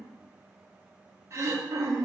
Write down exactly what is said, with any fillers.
(no speech)